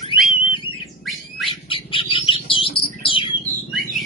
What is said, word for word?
(no speech)